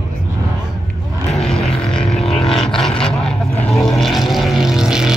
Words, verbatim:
(no speech)